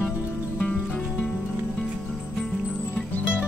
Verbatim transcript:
(no speech)